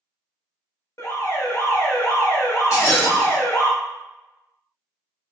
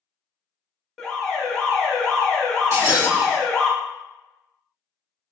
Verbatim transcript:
(no speech)